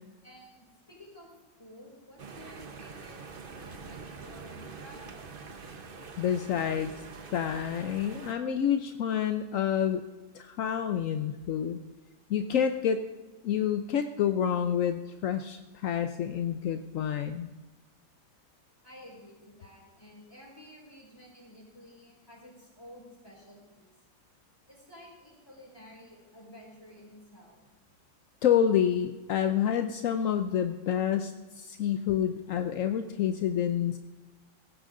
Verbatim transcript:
And speaking of food, what's your favorite destination for travel? Besides Thai, I'm a huge fan of Italian food. You can't get you can't go wrong with fresh pasta and good wine. I agree to that. And every region in Italy has its own specialties. It's like a culinary adventure in itself. Totally, I've had some of the best seafood I've ever tasted in